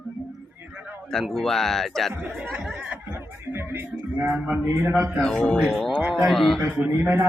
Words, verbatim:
ท่านผู้ว่าจัดงานวันนี้นะครับจะสำเร็จได้ดีไปกว่านี้ไม่ได้